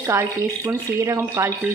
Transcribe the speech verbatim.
கால் teaspoon, சீரகம் கால் tea